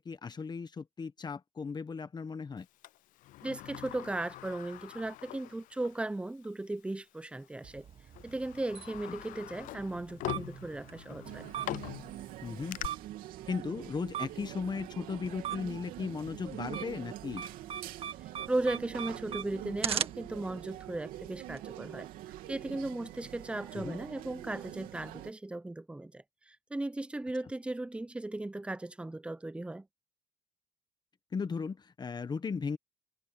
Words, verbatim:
কি আসলেই সত্যিই চাপ কমবে বলে আপনার মনে হয়? ডেস্কে ছোট গাছ বা রঙিন কিছু রাখলে কিন্তু চোখ আর মন দুটোতেই বেশ প্রশান্তি আসে। এতে কিন্তু একঘেয়েমিটা কেটে যায় আর মনোযোগটা কিন্তু ধরে রাখা সহজ হয়। হুম, হুম। কিন্তু রোজ একই সময়ে ছোট বিরতি নিলে কি মনোযোগ বাড়বে নাকি? রোজ একই সময় ছোট বিরতি নেওয়া কিন্তু মনোযোগ ধরে রাখতে বেশ কার্যকর হয়। এতে কিন্তু মস্তিষ্কে চাপ হুম, জমে হুম। না এবং কাজের যে ক্লান্তিটা সেটাও কিন্তু কমে যায়। তো নির্দিষ্ট আচ্ছা। বিরতির যে রুটিন সেটাতে কিন্তু কাজের ছন্দটাও তৈরি হয়। কিন্তু ধরুন অ্যা রুটিন ভেঙে